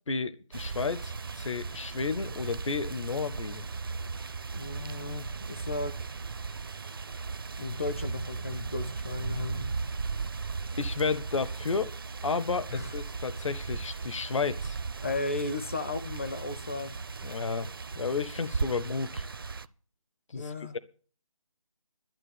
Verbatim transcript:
B. Die Schweiz, C. Schweden oder D. Norwegen? Äh, Ich sag, in Deutschland darf man kein deutsches Steuern haben. Ich werde dafür, aber es ist tatsächlich die Schweiz. Ey, das war auch meine Aussage. Ja, aber ich finde es sogar gut. Das Ja. Gesetz.